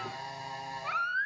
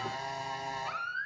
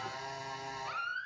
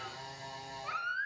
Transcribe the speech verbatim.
(no speech)